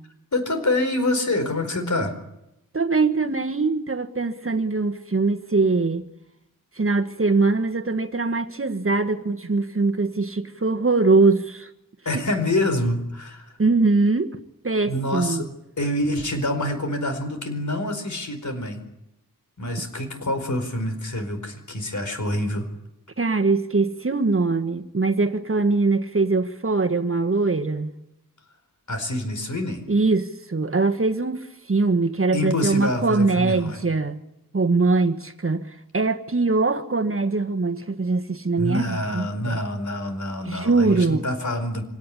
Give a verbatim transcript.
Eu tô bem, e você? Como é que você tá? Tô bem também. Tava pensando em ver um filme esse final de semana, mas eu tô meio traumatizada com o último filme que eu assisti, que foi horroroso. É mesmo? Uhum, péssimo. Nossa, eu ia te dar uma recomendação do que não assisti também. Mas que, que- qual foi o filme que você viu que, que você achou horrível? Cara, eu esqueci o nome, mas é com aquela menina que fez Eufória, uma loira. A Sydney Sweeney? Isso, ela fez um filme que era pra ser Impossível uma ela fazer filme ruim. comédia romântica. É a pior comédia romântica que eu já assisti na minha vida. Não, não, não, não, não. A gente não Juro. tá falando